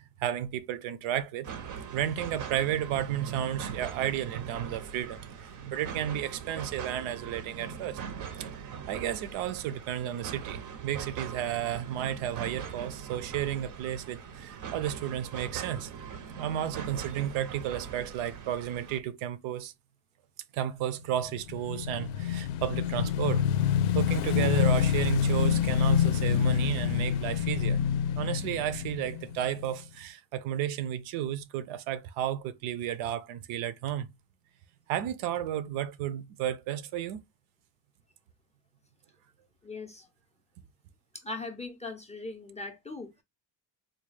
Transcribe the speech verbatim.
having people to interact with. Renting a private apartment sounds yeah, ideal in terms of freedom, but it can be expensive and isolating at first. I guess it also depends on the city. Big cities ha- might have higher costs, so sharing a place with other students makes sense. I'm also considering practical aspects like proximity to campus, campus, grocery stores, and public transport. Cooking together or sharing chores can also save money and make life easier. Honestly, I feel like the type of accommodation we choose could affect how quickly we adapt and feel at home. Have you thought about what would work best for you? Yes, I have been considering that too.